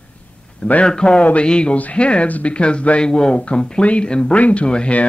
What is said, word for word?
And they are called the eagle's heads because they will complete and bring to a head